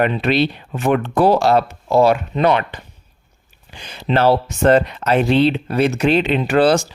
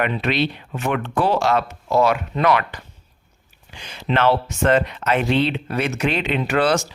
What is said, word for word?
country would go up or not. Now, sir, I read with great interest